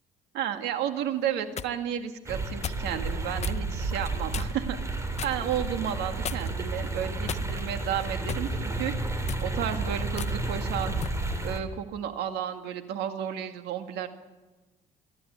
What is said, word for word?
Ha, ya o durumda evet, ben niye risk atayım ki kendimi? Ben de hiç şey yapmam. Ben olduğum alanda kendimi böyle yetiştirmeye devam ederim. Çünkü o tarz böyle hızlı koşan, e, kokunu alan, böyle daha zorlayıcı zombiler